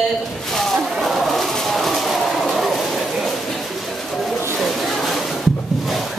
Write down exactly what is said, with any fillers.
Oh.